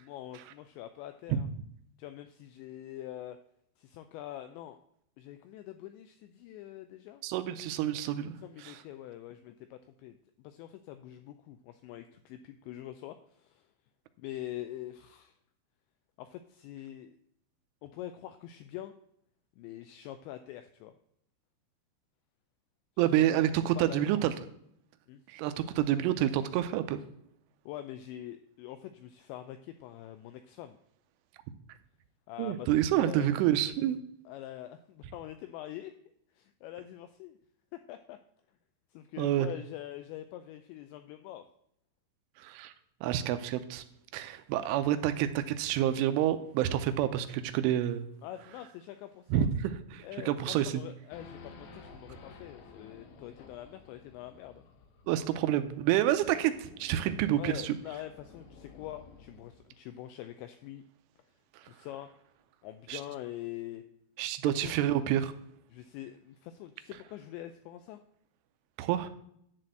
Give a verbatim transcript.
Moi, moi, je suis un peu à terre, hein. Tu vois, même si j'ai euh, six cents k. Non, j'avais combien d'abonnés, je t'ai dit euh, déjà? cent mille, six cent mille, six cent mille. six cent mille, ok, ouais, ouais, je m'étais pas trompé. Parce qu'en fait, ça bouge beaucoup en ce moment avec toutes les pubs que je reçois. Mais euh, pff, en fait, c'est. On pourrait croire que je suis bien, mais je suis un peu à terre, tu vois. Ouais, mais avec ton compte à Par deux millions, t'as le temps. Hmm. Avec ton compte à deux millions, t'as eu le temps de coffrer un peu. Ouais, mais j'ai. En fait, je me suis fait arnaquer par euh, mon ex-femme. Ah, m'a T'as ça, elle t'a fait quoi, wesh? Elle a- bah, on était mariés, elle a divorcé. Sauf que Ah moi, ouais. j'a- j'avais pas vérifié les angles morts. Ah, je capte, je capte. Bah, en vrai, t'inquiète, t'inquiète, si tu veux un virement, bah, je t'en fais pas parce que tu connais. euh, Ah non, c'est chacun pour soi. Chacun Eh, pour moi, soi je t'en ici. aurais. Eh, je vais pas te mentir, je t'en aurais pas fait. C'est- T'aurais été dans la merde, t'aurais été dans la merde. Ouais, c'est ton problème. Mais vas-y, t'inquiète, je te ferai une pub au pire si Ouais, tu veux. non, ouais, de toute façon, tu sais quoi? Tu branches, tu branches avec Hashmi, tout ça, en Je bien et. je t'identifierai au pire. Je sais. De toute façon, tu sais pourquoi je voulais Esperanza? Pourquoi?